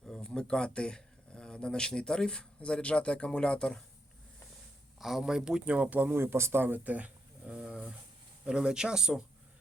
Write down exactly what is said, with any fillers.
вмикати на ночний тариф, заряджати акумулятор. А в майбутньому планую поставити реле часу,